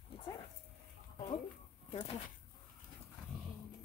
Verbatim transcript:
That's it. Oh, careful.